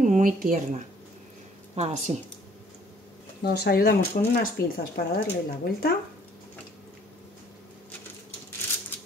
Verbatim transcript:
muy tierna. Así. Nos ayudamos con unas pinzas para darle la vuelta.